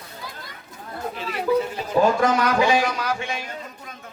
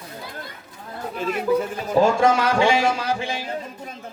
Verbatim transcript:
পৌত্র মাহফিল